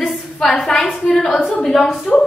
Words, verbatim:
This flying squirrel also belongs to